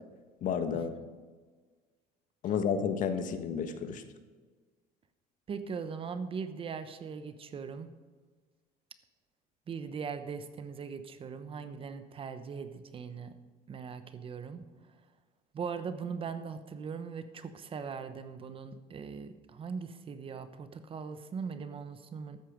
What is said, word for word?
bardağı. Ama zaten kendisi yirmi beş kuruştu. Peki o zaman bir diğer şeye geçiyorum. Bir diğer destemize geçiyorum. Hangilerini tercih edeceğini merak ediyorum. Bu arada bunu ben de hatırlıyorum ve çok severdim bunun. Ee, hangisiydi ya? Portakallısını mı limonlusunu mu?